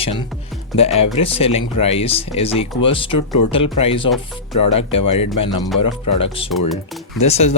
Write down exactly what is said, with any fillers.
the average selling price is equals to total price of product divided by number of products sold. This is the